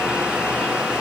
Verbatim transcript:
(no speech)